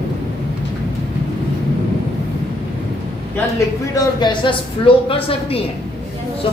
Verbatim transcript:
क्या लिक्विड और gases flow कर सकती हैं?